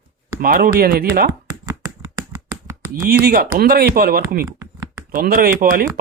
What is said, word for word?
మారుడి అనేది ఇలా ఈజీగా తొందరగా అయిపోవాలి వర్క్, మీకు తొందరగా అయిపోవాలి.